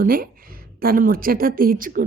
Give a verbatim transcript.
తన ముచ్చట తీర్చుకు